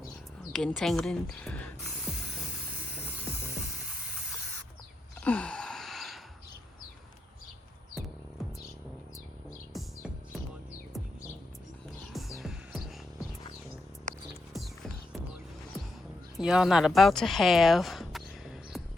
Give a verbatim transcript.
괜찮은 Y'all not about to have